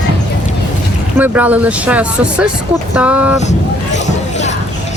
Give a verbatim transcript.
Ми брали лише сосиску та